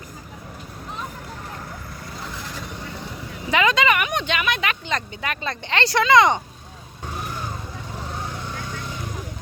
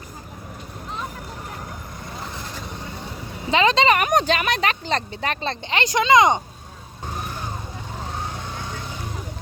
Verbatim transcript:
দাঁড়াও দাঁড়াও আমু, জামায় দাগ লাগবে, দাগ লাগবে। এই শোনো,